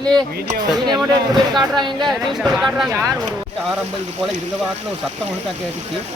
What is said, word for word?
ஆரம்பம் இது போல இருந்த வாரத்தில் ஒரு சத்தம் ஒழுக்கா கேட்டுச்சு.